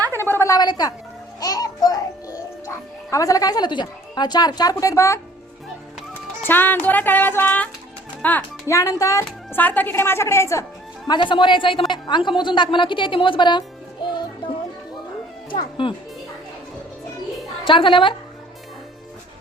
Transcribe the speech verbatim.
त्याने बरोबर लावायलेत का? आवाजाला काय झालं तुझ्या? चार चार कुठे आहेत बघ? छान, जोरात टाळ्या वाजवा. हा, यानंतर सार्थक इकडे माझ्याकडे यायचं, माझ्या समोर यायचं. इथं अंक मोजून दाख मला, किती येते मोज बरं. चार झाल्यावर